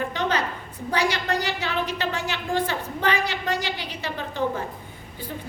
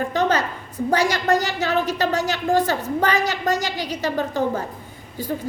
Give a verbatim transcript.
bertobat. Sebanyak-banyaknya kalau kita banyak dosa, sebanyak-banyaknya kita bertobat. Justru